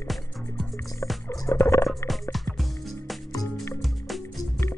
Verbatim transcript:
(no speech)